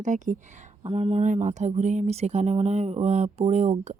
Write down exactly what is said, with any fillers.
থাকি, আমার মনে হয় মাথা ঘুরেই আমি সেখানে মনে হয় পড়ে অজ্ঞা